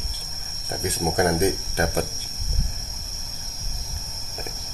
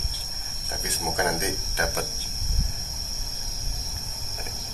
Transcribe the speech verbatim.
Tapi semoga nanti dapat